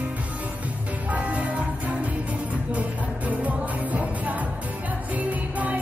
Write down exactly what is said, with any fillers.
(no speech)